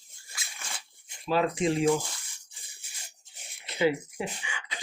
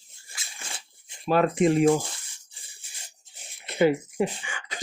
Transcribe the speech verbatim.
martilyo. Okay.